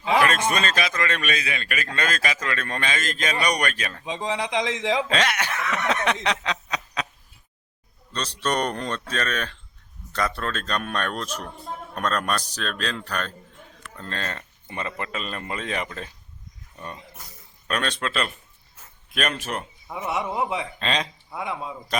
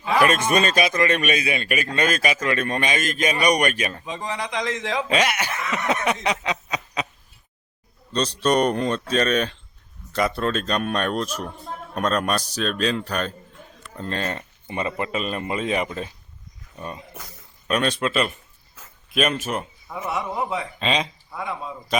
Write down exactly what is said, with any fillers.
ઘડીક જૂની કાતરોડી લઈ જાય ને ઘડીક નવી કાતરોડી અમે આવી ગયા નવ વાગ્યા ના ભગવાન આતા લઈ જાય. દોસ્તો હું અત્યારે કાતરોડી ગામમાં આવ્યો છું. અમારા માસીએ બેન થાય અને અમારા પટેલને મળીએ આપણે. રમેશ પટેલ કેમ છો? હે